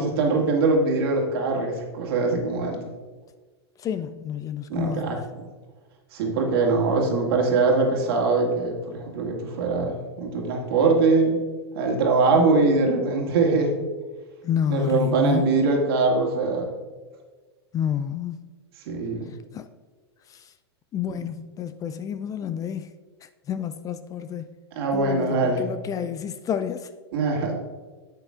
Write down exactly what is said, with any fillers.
se están rompiendo los vidrios de los carros y esas cosas así como antes. Sí, no, no, ya no sé. No, ya. Sí, porque no, eso me parecía re pesado de que, por ejemplo, que tú fueras en tu transporte al trabajo y de repente no, te rompan el vidrio del carro, o sea. No. Sí. No. Bueno, después seguimos hablando de, de más transporte. Ah, bueno, dale. Creo que hay historias. Ajá.